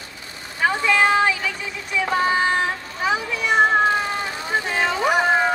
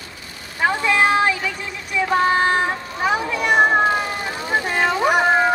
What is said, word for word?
나오세요. 이백칠십칠 번. 나오세요. 나오세요.